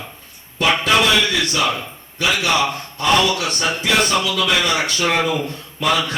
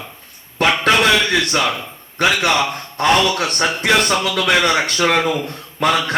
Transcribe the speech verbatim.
పట్టబయలు చేశాడు. కనుక ఆ ఒక సత్య సంబంధమైన రక్షణను మనం